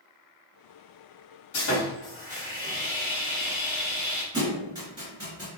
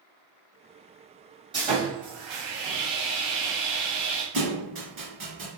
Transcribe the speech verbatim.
(no speech)